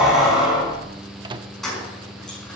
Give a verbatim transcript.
(no speech)